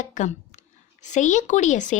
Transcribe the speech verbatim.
வணக்கம். செய்யக்கூடிய